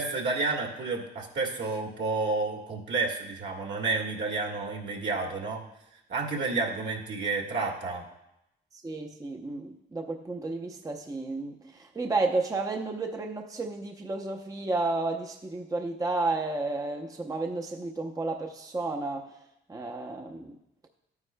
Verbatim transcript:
testo italiano è pure spesso un po' complesso, diciamo, non è un italiano immediato, no? Anche per gli argomenti che tratta. Sì, sì, mh, da quel punto di vista sì. Ripeto, cioè, avendo due o tre nozioni di filosofia, di spiritualità, e, insomma, avendo seguito un po' la persona, ehm,